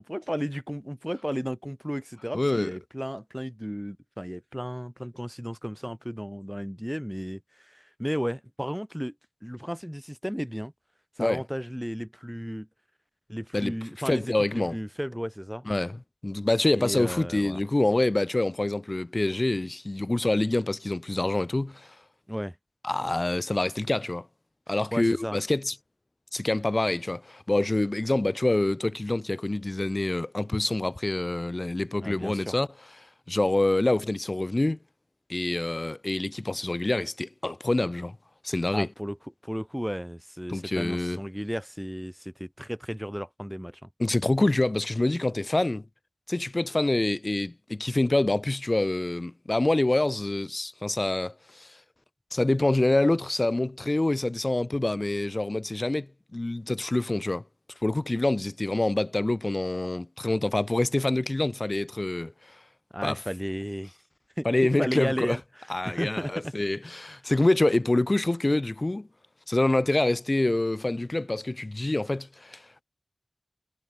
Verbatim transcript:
On pourrait parler du com- on pourrait parler d'un complot, et cetera. Ouais, Parce qu'il y ouais. avait plein, plein de, enfin, il y avait plein, plein de coïncidences comme ça un peu dans, dans la N B A, mais, mais ouais. Par contre, le, le principe du système est bien. Ça Ouais. avantage les, les plus, les Bah, les plus, plus enfin, faibles, les équipes les théoriquement. plus faibles, ouais, c'est ça. Ouais. Donc, bah, tu vois, il n'y a pas Et ça au foot. euh, Et du voilà. coup, en vrai, bah, tu vois, on prend exemple le P S G, ils roulent sur la Ligue un parce qu'ils ont plus d'argent et tout. Ouais, Ah, ça va rester le cas, tu vois. Alors ouais, que c'est au ça. basket, c'est quand même pas pareil, tu vois. Bon, je, exemple, bah, tu vois, euh, toi, Cleveland, qui a connu des années euh, un peu sombres après euh, la- l'époque Ouais, bien LeBron et tout sûr. ça, genre, euh, là, au final, ils sont revenus et, euh, et l'équipe en saison régulière, et c'était imprenable, genre. C'est une Ah, dinguerie. pour le coup, pour le coup, ouais, ce- Donc, cette année en euh, saison régulière, c'est, c'était très très dur de leur prendre des matchs, hein. donc c'est trop cool, tu vois, parce que je me dis, quand t'es fan, tu sais, tu peux être fan et, et, et kiffer une période. Bah, en plus, tu vois, euh, bah, moi, les Warriors, euh, c'est- enfin, ça. Ça dépend d'une année à l'autre, ça monte très haut et ça descend un peu bas, mais genre en mode c'est jamais ça touche le fond, tu vois. Parce que pour le coup, Cleveland, ils étaient vraiment en bas de tableau pendant très longtemps. Enfin, pour rester fan de Cleveland, fallait être. euh, Ah, bah, il f- fallait, fallait il aimer le fallait y club, aller, quoi. hein. Ah, gars, c'est c'est compliqué, tu vois. Et pour le coup, je trouve que du coup, ça donne un intérêt à rester euh, fan du club parce que tu te dis, en fait.